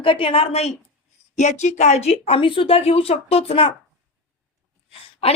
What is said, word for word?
संकट येणार नाही याची काळजी आम्ही सुद्धा घेऊ शकतोच ना. आणि